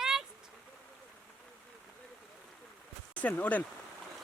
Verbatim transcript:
next ওঠেন